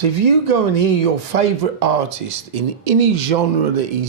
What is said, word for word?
If you go and hear your favourite artist in any genre that he's